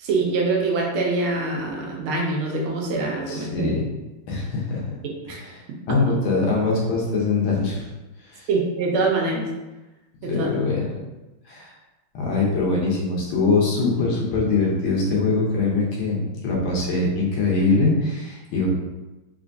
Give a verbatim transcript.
Sí, yo creo que igual te haría daño, no sé cómo será en algún momento. Sí, ambas, te- ambas cosas te hacen daño. Sí, de todas maneras, de todas Pero maneras. bueno. Ay, pero buenísimo. Estuvo súper, súper divertido este juego. Créeme que la pasé increíble. Y